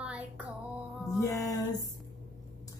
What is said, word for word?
my God. Yes.